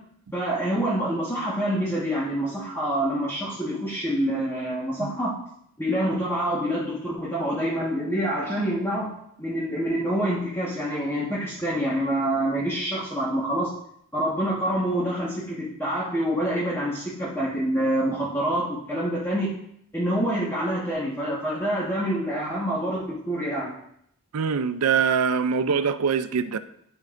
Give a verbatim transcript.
بقى هو الم- المصحة فيها الميزة دي، يعني المصحة لما الشخص بيخش المصحة بيلاقي متابعة، وبيلاقي الدكتور متابعه دايما، ليه؟ عشان يمنعه من ال- من ان هو انتكاس، يعني ينتكس تاني، يعني ما ما يجيش الشخص بعد ما خلاص ربنا كرمه ودخل سكة التعافي وبدأ يبعد عن السكة بتاعت المخدرات والكلام ده تاني، ان هو يرجع لها تاني. ف- فده ده من اهم ادوار الدكتور يعني. امم ده الموضوع ده كويس جدا.